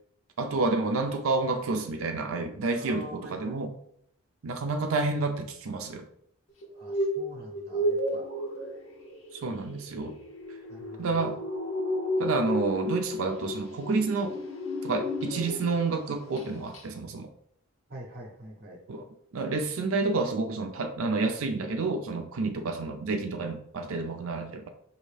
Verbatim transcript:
あとはでも、なんとか音楽教室みたいな、ああいう大企業のとことかでも、なかなか大変だって聞きますよ。あ、そうなんだ。やっぱ、そうなんですよ。なるほど。ただ、ただあの、ドイツとかだと、その国立の、とか一律の音楽学校っていうのがあって、そもそも。はいはいはいはい。そうだからレッスン代とかはすごくそのたあの安いんだけど、その国とかその税金とかにもある程度賄われてるから。